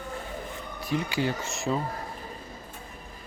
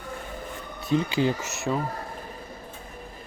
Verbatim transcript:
Тільки якщо